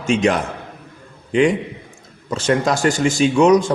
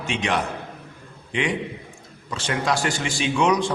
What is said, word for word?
tiga. Oke. Persentase selisih gol